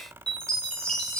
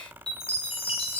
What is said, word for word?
(no speech)